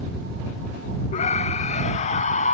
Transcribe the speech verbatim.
(no speech)